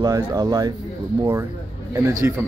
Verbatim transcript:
Our life with more energy from